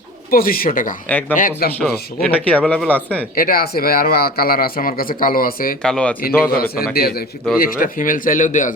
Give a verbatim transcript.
পঁচিশশো টাকা একদম পঁচিশশো। এটা কি अवेलेबल আছে? এটা আছে ভাই, আরো কালার আছে আমার কাছে, কালো আছে, কালো আছে, দেওয়া যাবে তো নাকি? এক্সট্রা ফিমেল চাইলেও দেওয়া